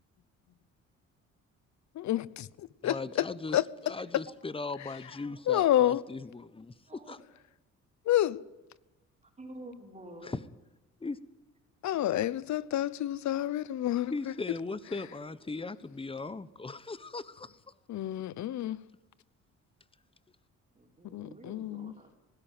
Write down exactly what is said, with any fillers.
Watch, I just, I just spit all my juice out oh. off this room. Oh, Avis, I thought you was already moderated. He said, "What's up, Auntie? I could be your uncle." Mm-mm. Mm-mm.